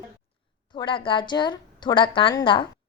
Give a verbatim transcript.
થોડા ગાજર, થોડા કાંદા,